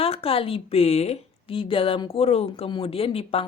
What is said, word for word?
A kali B di dalam kurung, kemudian dipangkat